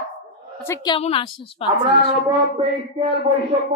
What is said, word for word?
আচ্ছা, কেমন আশ্বাস পাচ্ছেন?